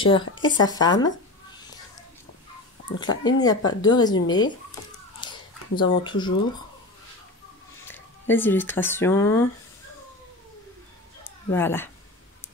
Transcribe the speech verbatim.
et sa femme. Donc là, il n'y a pas de résumé. Nous avons toujours les illustrations. Voilà.